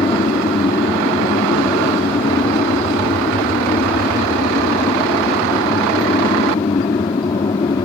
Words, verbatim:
(no speech)